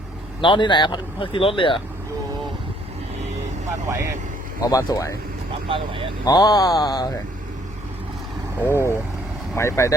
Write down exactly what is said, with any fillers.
นอนที่ไหนอะพักพักที่รถเลยอะอยู่ที่บ้านสวยไงอ๋อบ้านสวยบ้านสวยอ๋อโอ้ไม่ไปได้